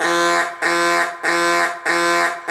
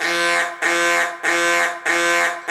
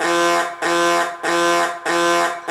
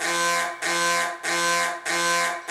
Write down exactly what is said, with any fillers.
(no speech)